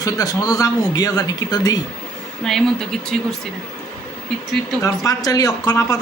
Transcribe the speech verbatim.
সন্ধ্যার সময় তো যাবো গিয়া জানি কিতা দিই না, এমন তো কিচ্ছুই করছি না, কিচ্ছুই তো কারণ পাঁচ চালি অক্ষণ আপাতত